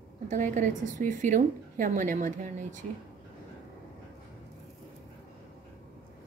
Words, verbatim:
आता काय करायचं, सुई फिरवून ह्या मण्यामध्ये आणायची.